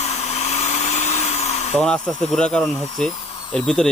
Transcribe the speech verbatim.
তখন আস্তে আস্তে ঘোরার কারণ হচ্ছে এর ভিতরে